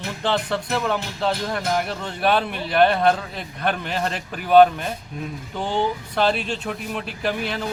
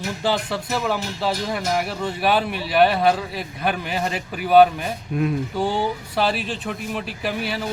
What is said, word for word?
मुद्दा सबसे बड़ा मुद्दा जो है ना, अगर रोजगार मिल जाए हर एक घर में, हर एक परिवार में, तो सारी जो छोटी मोटी कमी है ना